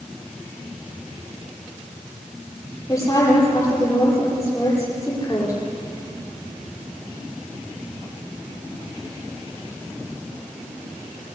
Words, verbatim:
Her silence after the words of his words took courage.